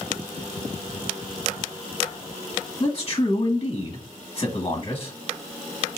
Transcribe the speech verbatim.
"That's true, indeed," said the laundress.